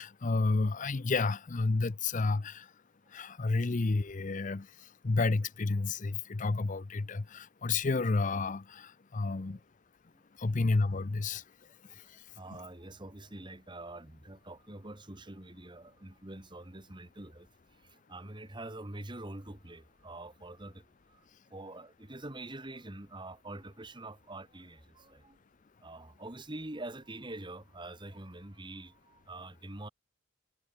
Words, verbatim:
Uh, I- yeah, uh, that's uh, a really uh, bad experience if you talk about it. Uh, what's your uh, um, opinion about this? Uh, yes, obviously, like uh, talking about social media influence on this mental health. I mean, it has a major role to play uh, for the for it is a major reason uh, for depression of our teenagers. Like, uh, obviously, as a teenager, as a human, we uh, demand